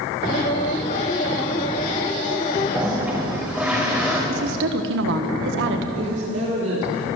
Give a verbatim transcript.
This is still talking along his attitude.